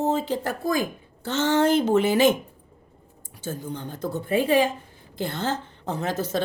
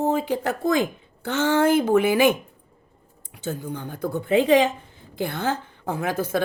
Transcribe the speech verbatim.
કોઈ કહેતા કોઈ કાંઈ બોલે નહીં. ચંદુ મામા તો ગભરાઈ ગયા કે હા હમણાં તો સરસ